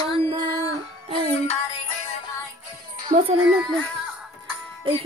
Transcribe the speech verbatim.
أما مثلا نطلع